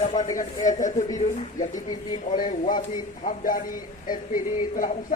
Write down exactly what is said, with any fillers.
Dapat dengan S S Birun yang dipimpin oleh Wasid Hamdani S P D telah usai.